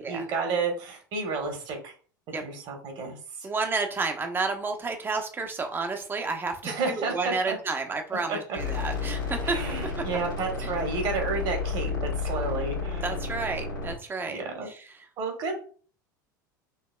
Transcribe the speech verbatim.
You Yeah. gotta be realistic with Yep. yourself, I guess. One at a time. I'm not a multitasker, so honestly, I have to do one at a time. I promise you that. Yeah, that's right. You gotta earn that cape, but slowly. That's right. That's right. Yeah. Well, good